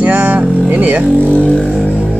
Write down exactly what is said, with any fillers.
ini ya.